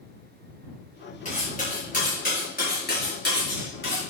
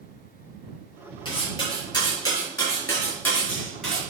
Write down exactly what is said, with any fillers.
(no speech)